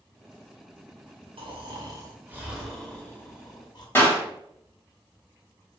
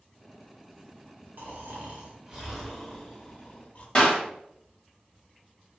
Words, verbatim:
(no speech)